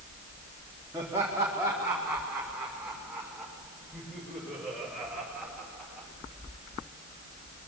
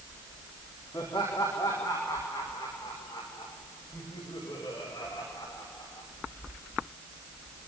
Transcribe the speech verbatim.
(no speech)